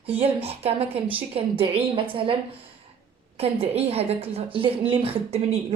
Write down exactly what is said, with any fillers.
هي المحكمه كنمشي كندعي مثلا كندعي هذاك اللي مخدمني